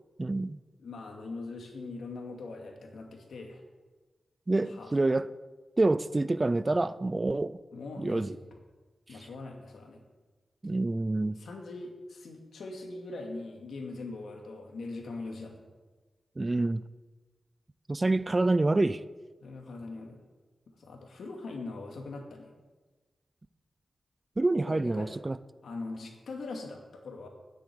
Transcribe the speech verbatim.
うん。まあ、あの芋づる式にいろんなことがやりたくなってきて、で、はそれをやって落ち着いてから寝たら、もうもうね、よじ。まあ、しょうがないね、それはね。うん。さんじ過ぎちょい過ぎぐらいにゲーム全部終わると寝る時間もよじだ。うん。最近体に悪い。それが体にある。あと、風呂入るのが遅くなったね。風呂に入るのが遅くなった。あの、実家暮らしだった頃は、